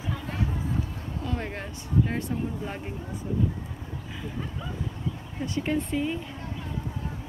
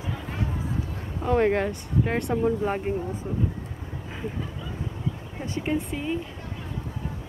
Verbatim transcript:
Oh my gosh, there's someone vlogging also. As you can see,